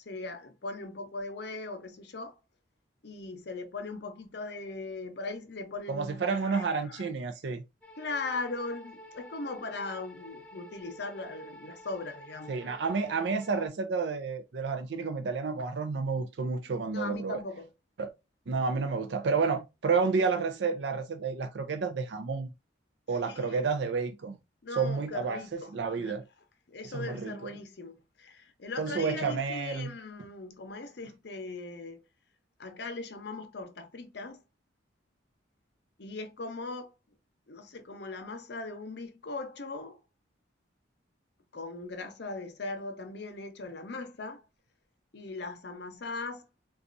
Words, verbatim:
se pone un poco de huevo, qué sé yo, y se le pone un poquito de, por ahí le ponen... Como si fueran unos arancini, así. Claro, es como para utilizar la, las sobras, digamos. Sí, no, a mí, a mí esa receta de, de los arancini como italiano con arroz no me gustó mucho cuando no, a mí lo probé. Tampoco. Pero, no, a mí no me gusta. Pero bueno, prueba un día la receta, la receta, las croquetas de jamón o las croquetas de bacon. No, son muy capaces la vida. Eso debe ser buenísimo. El otro con su bechamel. Hice, como es este, acá le llamamos tortas fritas. Y es como, no sé, como la masa de un bizcocho con grasa de cerdo también hecho en la masa. Y las amasás